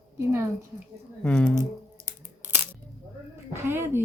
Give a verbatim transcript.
কি না আছে হুম খাইয়া দি